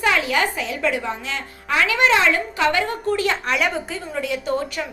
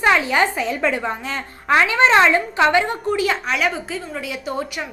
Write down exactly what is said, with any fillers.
சாலியா செயல்படுவாங்க. அனைவராலும் கவர்கக்கூடிய அளவுக்கு இவங்களுடைய தோற்றம்